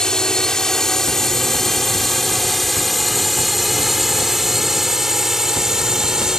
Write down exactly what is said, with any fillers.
(no speech)